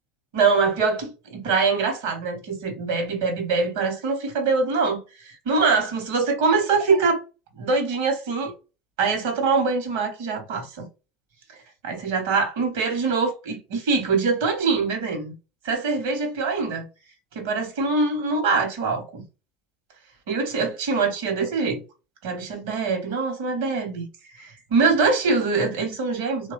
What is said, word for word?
Não, mas pior que e praia é engraçado, né? Porque você bebe, bebe, bebe, parece que não fica bêbado, não. No máximo, se você começou a ficar doidinha assim, aí é só tomar um banho de mar que já passa. Aí você já tá inteiro de novo e, e fica o dia todinho bebendo. Se é cerveja, é pior ainda. Porque parece que não, não bate o álcool. E eu, ti- eu tinha uma tia desse jeito. Que a bicha bebe, nossa, mas bebe. Meus dois tios, eles são gêmeos,